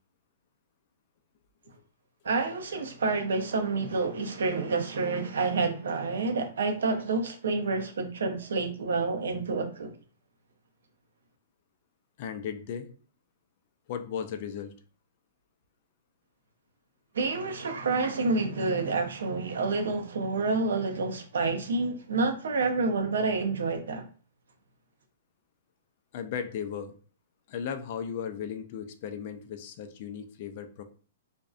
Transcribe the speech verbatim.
I was inspired by some Middle Eastern dessert I had tried. I thought those flavors would translate well into a cookie. And did they? What was the result? They were surprisingly good, actually. A little floral, a little spicy. Not for everyone, but I enjoyed them. I bet they were. I love how you are willing to experiment with such unique flavor pro-